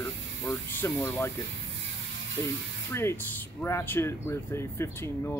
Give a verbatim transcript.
or similar like it. A three eighths ratchet with a fifteen millimeter